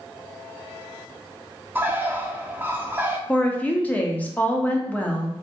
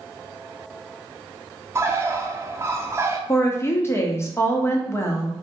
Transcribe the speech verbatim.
For a few days all went well.